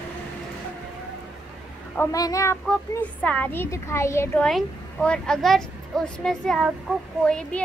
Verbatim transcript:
और मैंने आपको अपनी सारी दिखाई है ड्राइंग, और अगर उसमें से आपको कोई भी